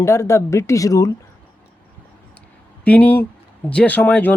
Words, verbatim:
under the British rule তিনি যে সময়